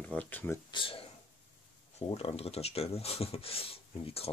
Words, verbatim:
Hat mit Rot an dritter Stelle in die Grau